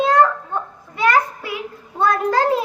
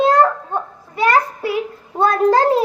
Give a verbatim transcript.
व्यासपीठ वंदनीय